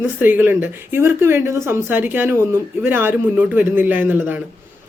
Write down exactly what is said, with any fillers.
സ്ത്രീകളുണ്ട്. ഇവർക്ക് വേണ്ടി ഒന്ന് സംസാരിക്കാനും ഒന്നും ഇവരാരും മുന്നോട്ട് വരുന്നില്ല എന്നുള്ളതാണ്.